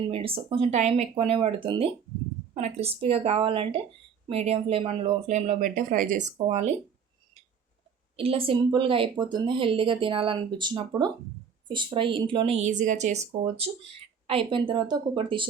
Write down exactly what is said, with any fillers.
Minutes కొంచెం time ఎక్కువనే పడుతుంది. మనకు క్రిస్పీగా కావాలంటే మీడియం ఫ్లేమ్ అండ్ లో ఫ్లేమ్లో పెట్టి ఫ్రై చేసుకోవాలి. ఇట్లా సింపుల్గా అయిపోతుంది. హెల్తీగా తినాలనిపించినప్పుడు ఫిష్ ఫ్రై ఇంట్లోనే ఈజీగా చేసుకోవచ్చు. అయిపోయిన తర్వాత ఒక్కొక్కటి తీసి